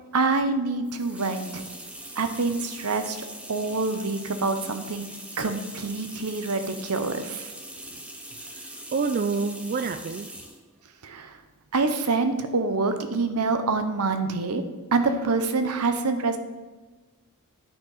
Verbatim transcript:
I need to vent. I've been stressed all week about something completely ridiculous. Oh no, what happened? I sent a work email on Monday and the person hasn't responded